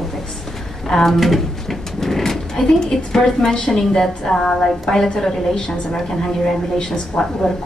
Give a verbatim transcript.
Um, I think it's worth mentioning that uh, like bilateral relations, American-Hungarian relations, were